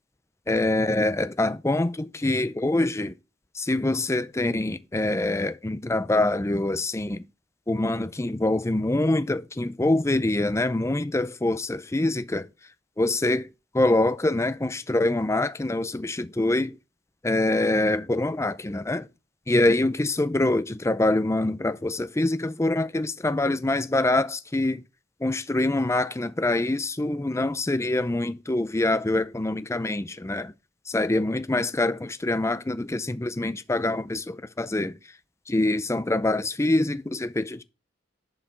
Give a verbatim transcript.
É, a ponto que hoje, se você tem é, um trabalho assim humano que envolve muita, que envolveria, né, muita força física, você coloca, né, constrói uma máquina ou substitui é, por uma máquina, né? E aí o que sobrou de trabalho humano para a força física foram aqueles trabalhos mais baratos que construir uma máquina para isso não seria muito viável economicamente, né? Sairia muito mais caro construir a máquina do que simplesmente pagar uma pessoa para fazer, que são trabalhos físicos, repetitivos.